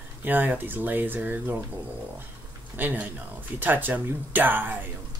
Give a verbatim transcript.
You know, I got these lasers. And I know, if you touch them, you die.